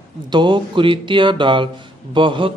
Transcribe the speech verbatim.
ਦੋ ਕੁਰੀਤੀਆਂ ਨਾਲ ਬਹੁਤ